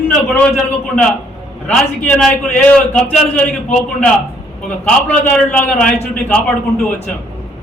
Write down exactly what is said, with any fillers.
చిన్న గొడవ జరగకుండా రాజకీయ నాయకులు ఏ కబ్జాలు జరిగి పోకుండా ఒక కాపలాదారులాగా రాయచూటిని కాపాడుకుంటూ వచ్చాం.